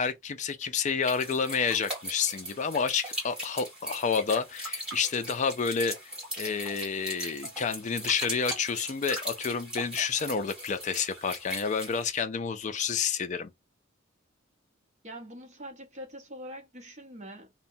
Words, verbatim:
her kimse kimseyi yargılamayacakmışsın gibi ama açık ha havada işte daha böyle e, kendini dışarıya açıyorsun ve atıyorum beni düşünsene orada pilates yaparken ya ben biraz kendimi huzursuz hissederim. Yani bunu sadece pilates olarak düşünme.